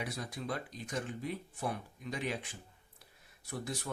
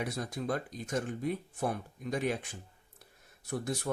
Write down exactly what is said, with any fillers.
that is nothing but ether will be formed in the reaction. So this was